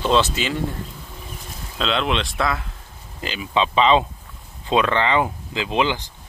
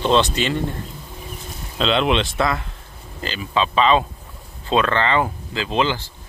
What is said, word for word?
Todas tienen. El árbol está empapado, forrado de bolas.